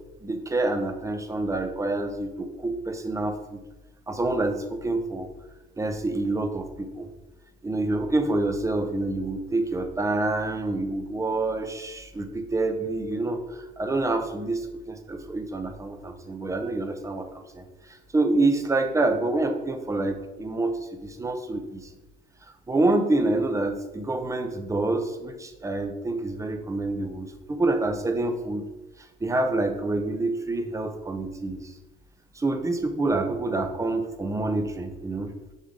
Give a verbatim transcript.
the care and attention that requires you to cook personal food and someone that is cooking for, let's say, a lot of people. You know, if you're cooking for yourself, you know, you will take your time, you would wash repeatedly, you know. I don't have to list cooking steps for you to understand what I'm saying, but I know you understand what I'm saying. So it's like that, but when you're cooking for like a multitude, it's not so easy. But one thing I know that the government does, which I think is very commendable, is people that are selling food, they have like regulatory health committees. So these people are people that come for monitoring, you know,